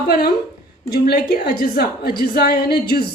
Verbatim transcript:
पर हम जुमले के अज्जा, अज्जा यानी जुज